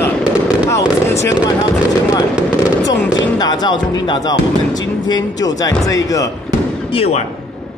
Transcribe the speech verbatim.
耗资千万，耗资千万，重金打造，重金打造。我们今天就在这一个夜晚，